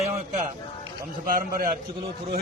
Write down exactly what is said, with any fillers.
యొక్క వంశపారంపర్య అర్చకులు పురోహితులు